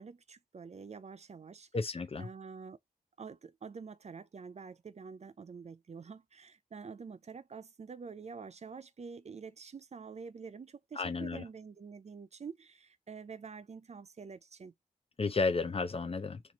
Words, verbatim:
küçük, böyle, yavaş yavaş, eee, Kesinlikle. adı adım atarak, yani, belki de benden adım bekliyorlar. Ben adım atarak aslında, böyle, yavaş yavaş bir iletişim sağlayabilirim. Çok teşekkür Aynen öyle. ederim beni dinlediğin için, eee, ve verdiğin tavsiyeler için. Rica ederim, her zaman, ne demek.